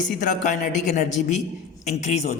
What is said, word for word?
इसी तरह kinetic energy भी इंक्रीज़ हो